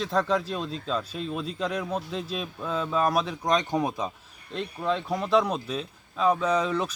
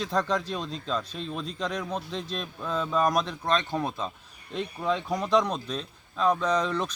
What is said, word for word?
থাকার যে অধিকার, সেই অধিকারের মধ্যে যে আমাদের ক্রয় ক্ষমতা, এই ক্রয় ক্ষমতার মধ্যে লোক